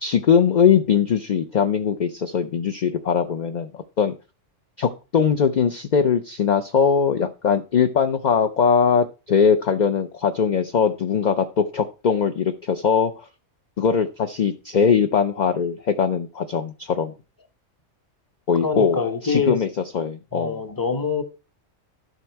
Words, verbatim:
지금의 민주주의, 대한민국에 있어서의 민주주의를 바라보면은 어떤 격동적인 시대를 지나서 약간 일반화가 돼 가려는 과정에서 누군가가 또 격동을 일으켜서 그거를 다시 재일반화를 해가는 과정처럼 보이고 그러니까 이게 지금에 있어서의 어, 어, 너무